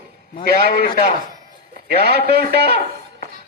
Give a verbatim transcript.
या उलटा या उलटा